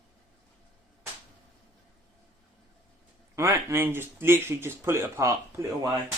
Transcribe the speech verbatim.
Alright, and then just literally just pull it apart, pull it away.